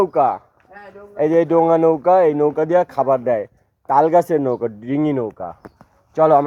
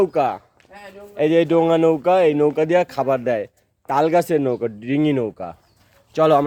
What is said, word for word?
নৌকা, এই যে ডোঙা নৌকা, এই নৌকা দিয়ে খাবার দেয়, তাল গাছের নৌকা, ডিঙি নৌকা। চলো